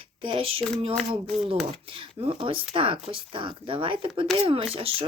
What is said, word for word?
те, що в нього було. Ну, ось так, ось так. Давайте подивимось, а що